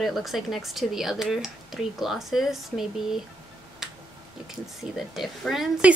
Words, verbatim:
it looks like next to the other three glosses. Maybe you can see the difference.